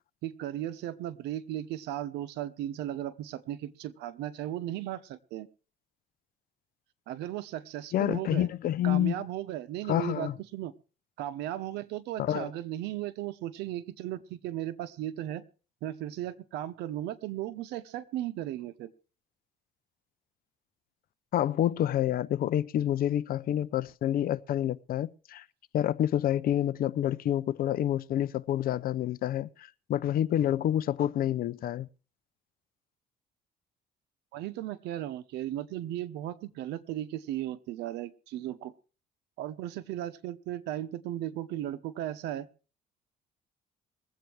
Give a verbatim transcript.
कि करियर से अपना ब्रेक लेके साल दो साल तीन साल अगर अपने सपने के पीछे भागना चाहे, वो नहीं भाग सकते हैं। अगर वो सक्सेसफुल यार हो कहीं गए, ना कहीं। कामयाब हो गए, नहीं नहीं हाँ मेरी बात तो हाँ सुनो, कामयाब हो गए तो तो अच्छा, हाँ। अगर नहीं हुए तो वो सोचेंगे कि चलो ठीक है मेरे पास ये तो है, मैं फिर से जाके काम कर लूंगा, तो लोग उसे एक्सेप्ट नहीं करेंगे फिर। हाँ वो तो है यार, देखो एक चीज मुझे भी काफी ना पर्सनली अच्छा नहीं लगता है कि यार अपनी सोसाइटी में मतलब लड़कियों को थोड़ा इमोशनली सपोर्ट ज्यादा मिलता है, बट वहीं पे लड़कों को सपोर्ट नहीं मिलता है। वही तो मैं कह रहा हूँ कि मतलब ये बहुत ही गलत तरीके से ये होते जा रहा है चीजों को। और ऊपर से फिर आजकल के टाइम पे तुम देखो कि लड़कों का ऐसा है